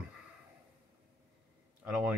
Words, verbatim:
I don't want to